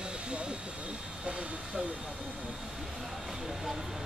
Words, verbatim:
Covered with solar panels.